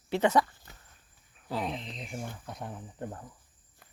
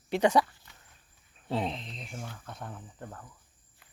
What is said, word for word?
Pita sa. Oh. Yan, sa mga kasama mo trabaho.